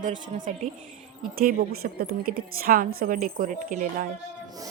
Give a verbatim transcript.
दर्शनासाठी. इथे बघू शकता तुम्ही किती छान सगळं डेकोरेट केलेलं आहे.